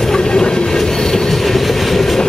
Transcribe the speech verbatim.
(no speech)